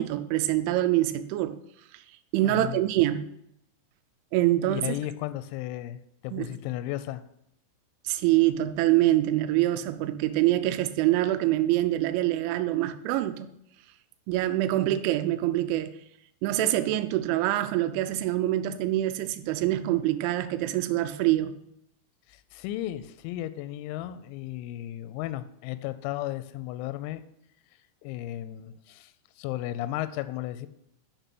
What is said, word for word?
presentado al MINCETUR y no lo Ah, tenía. y Entonces, ahí es cuando se te pusiste nerviosa. sí, totalmente nerviosa porque tenía que gestionar lo que me envíen del área legal lo más pronto. Ya me compliqué, me compliqué. No sé si a ti en tu trabajo, en lo que haces, en algún momento has tenido esas situaciones complicadas que te hacen sudar frío. Sí, sí he tenido y bueno, he tratado de desenvolverme eh, sobre la marcha, como le decimos